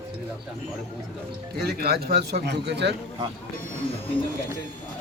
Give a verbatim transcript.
এই যে কাজ ফাজ সব ঢুকে যাক।